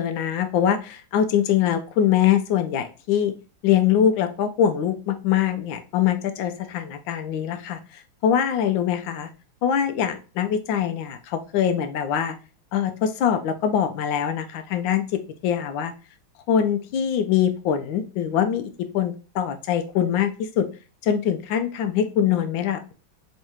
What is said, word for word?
อนะเพราะว่าเอาจริงๆแล้วคุณแม่ส่วนใหญ่ที่เลี้ยงลูกแล้วก็ห่วงลูกมากๆเนี่ยก็มักจะเจอสถานการณ์นี้ล่ะค่ะเพราะว่าอะไรรู้ไหมคะเพราะว่าอย่างนักวิจัยเนี่ยเขาเคยเหมือนแบบว่าเอ่อทดสอบแล้วก็บอกมาแล้วนะคะทางด้านจิตวิทยาว่าคนที่มีผลหรือว่ามีอิทธิพลต่อใจคุณมากที่สุดจนถึงขั้นทำให้คุณนอนไม่หลับ